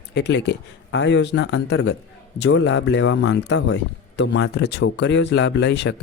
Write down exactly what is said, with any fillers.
એટલે કે આ યોજના અંતર્ગત જો લાભ લેવા માંગતા હોય તો માત્ર છોકરીઓ જ લાભ લઈ શકે